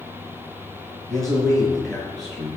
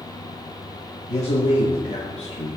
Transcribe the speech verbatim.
There's a way to Capitol Street.